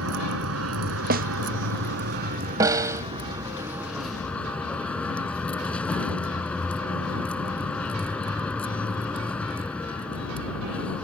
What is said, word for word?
(no speech)